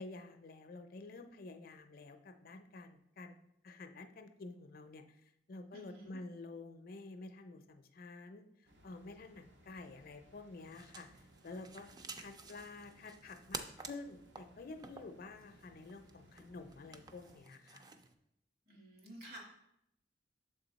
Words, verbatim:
พยายามแล้วเราได้เริ่มพยายามแล้วกับด้านการการอาหารด้านการกินของเราเนี่ยเราก็ลดอือฮึมันลงไม่ไม่ทานหมูสามชั้นเอ่อไม่ทานหนังไก่อะไรพวกเนี้ยค่ะแล้วเราก็ทานปลาทานผักมากขึ้นแต่ก็ยังมีอยู่บ้างอะค่ะในเรื่องของขนมอะไรพวกเนี้ยค่ะอืมค่ะ